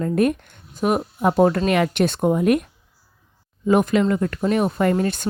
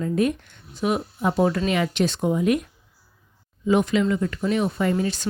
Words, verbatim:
అండి. సో ఆ పౌడర్ని యాడ్ చేసుకోవాలి. లో ఫ్లేమ్లో పెట్టుకొని ఒక ఫైవ్ మినిట్స్